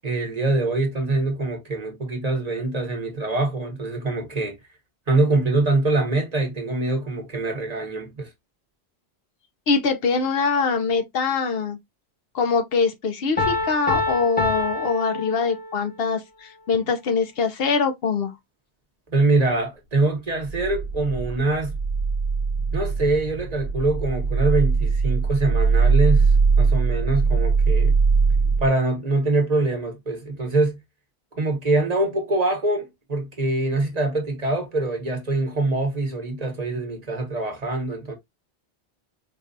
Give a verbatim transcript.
el día de hoy están teniendo como que muy poquitas ventas en mi trabajo, entonces como que ando cumpliendo tanto la meta y tengo miedo como que me regañen, pues. ¿Y te piden una meta como que específica o, o arriba de cuántas ventas tienes que hacer o cómo? Pues mira, tengo que hacer como unas, no sé, yo le calculo como que unas veinticinco semanales, más o menos, como que para no, no tener problemas, pues. Entonces, como que andaba un poco bajo, porque no sé si te había platicado, pero ya estoy en home office ahorita, estoy desde mi casa trabajando, entonces.